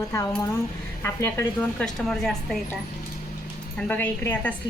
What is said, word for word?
होत आहो म्हणून आपल्याकडे दोन कस्टमर जास्त येतात. आणि बघा इकडे आता